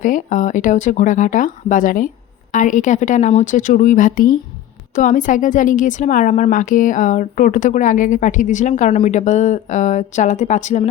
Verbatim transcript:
এটা হচ্ছে ঘোড়াঘাটা বাজারে। আর এই ক্যাফেটার নাম হচ্ছে চড়ুই ভাতি। তো আমি সাইকেল চালিয়ে গিয়েছিলাম আর আমার মাকে টোটোতে করে আগে আগে পাঠিয়ে দিয়েছিলাম, কারণ আমি ডাবল চালাতে পারছিলাম না।